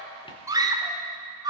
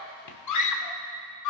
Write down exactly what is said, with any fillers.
(no speech)